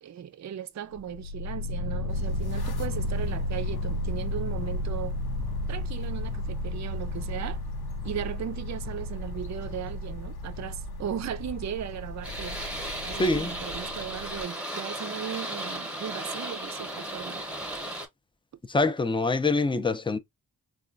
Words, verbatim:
eh, el estado como de vigilancia, ¿no? O sea, al final tú puedes estar en la calle to- teniendo un momento tranquilo en una cafetería o lo que sea, y de repente ya sales en el video de alguien, ¿no? Atrás, o alguien llega a grabarte Sí, haciendo una protesta o algo, y ya es muy eh, invasivo, de cierta forma. exacto, no hay delimitación